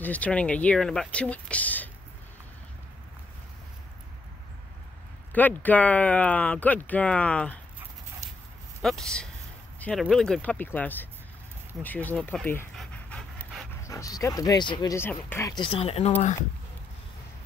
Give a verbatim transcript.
Just turning a year in about two weeks. Good girl, good girl. Oops. She had a really good puppy class when she was a little puppy. So she's got the basic, we just haven't practiced on it in a while.